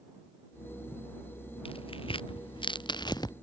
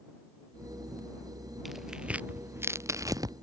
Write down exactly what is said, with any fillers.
(no speech)